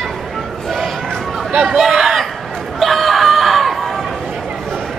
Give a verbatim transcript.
Go, Gloria!